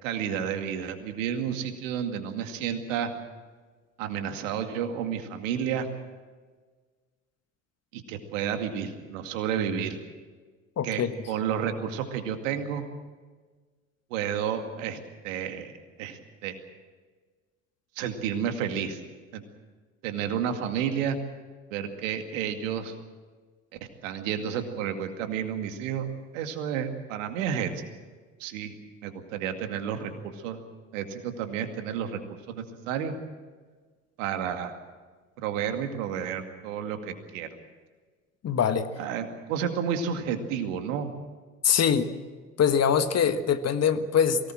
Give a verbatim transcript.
calidad de vida, vivir en un sitio donde no me sienta amenazado yo o mi familia y que pueda vivir, no sobrevivir, Ok, que con los recursos que yo tengo puedo este, este, sentirme feliz, en- tener una familia, ver que ellos están yéndose por el buen camino, mis hijos, eso es, para mí es éxito. Sí, me gustaría tener los recursos, éxito también es tener los recursos necesarios para proveerme y proveer todo lo que quiero. vale. Ah, concepto muy subjetivo, ¿no? Sí, pues digamos que depende, pues